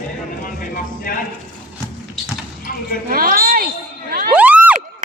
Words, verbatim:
Meron naman kay Max yan. Ang ganda. Nice!